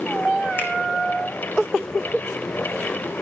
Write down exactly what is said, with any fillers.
(no speech)